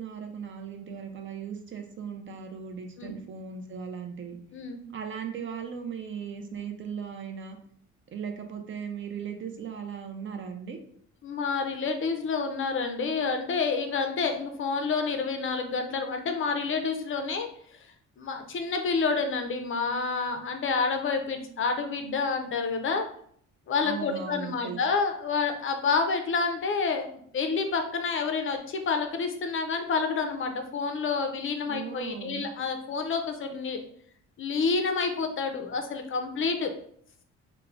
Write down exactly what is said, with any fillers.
వరకు నాలుగింటి వరకు అలా యూజ్ చేస్తూ ఉంటారు డిజిటల్ హ్మ్. ఫోన్స్ అలాంటివి. హ్మ్. అలాంటి వాళ్ళు మీ స్నేహితుల్లో అయినా, లేకపోతే మీ రిలేటివ్స్‌లో అలా ఉన్నారా అండి? మా రిలేటివ్స్‌లో ఉన్నారండి. అంటే ఇక అంతే ఫోన్‌లోని ఇరవై నాలుగు గంటలు అంటే మా రిలేటివ్స్‌లోనే మా చిన్న పిల్లోడేనండి. మా అంటే ఆడబిడ్స్ ఆడబిడ్డ అంటారు గదా! వాళ్ళ అవునవును. కొడుకనమాట. తెలుసు. వా ఆ బాబు ఎట్లా అంటే వెళ్లి పక్కన ఎవరైనా వచ్చి పలకరిస్తున్నా గాని పలకడనమాట. ఫోన్‌లో విలీనమైపోయి ఓహ్! నీళ్ళ ఆహ్, ఫోన్‌లోకి అసలు ని లీనమైపోతాడు. అసలు కంప్లీట్.